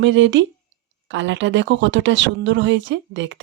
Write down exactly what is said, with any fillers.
আমি রেডি। কালারটা দেখো কতটা সুন্দর হয়েছে দেখতে।